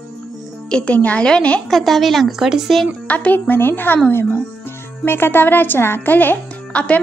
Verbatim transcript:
ඉතින් යාළුවනේ කතාවේ ළඟ කොටසෙන් අපි ඉක්මනින් හමු වෙමු. මේ කතාව රචනා කළේ අපේ